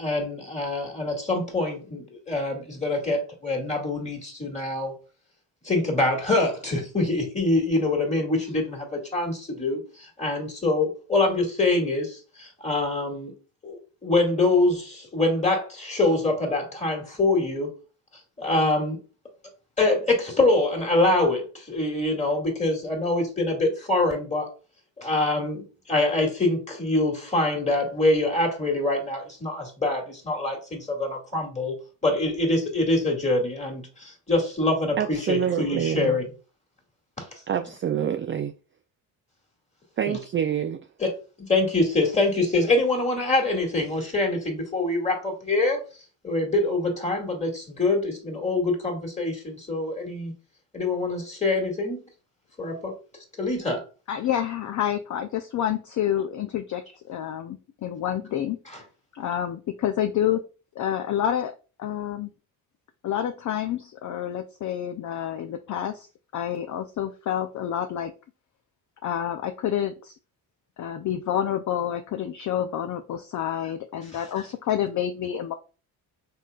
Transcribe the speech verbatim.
and uh, and at some point um, it's going to get where Nabu needs to now think about her too. you, you know what I mean, which she didn't have a chance to do. And so all I'm just saying is, um, when those when that shows up at that time for you, um, explore and allow it. You know, because I know it's been a bit foreign, but um, I, I think you'll find that where you're at really right now, it's not as bad. It's not like things are gonna crumble, but it, it is it is a journey, and just love and appreciate for you sharing. Absolutely. Thank you. Th- thank you, sis. Thank you, sis. Anyone want to add anything or share anything before we wrap up here? We're a bit over time, but that's good. It's been all good conversation. So any anyone want to share anything before I wrap up? Talita. Uh, yeah, hi. I just want to interject um, in one thing um, because I do uh, a lot of um, a lot of times, or let's say in the, in the past, I also felt a lot like uh, I couldn't uh, be vulnerable. I couldn't show a vulnerable side, and that also kind of made me emo-